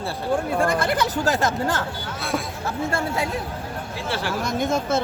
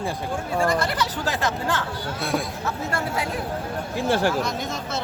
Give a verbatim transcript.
আপনি না আপনি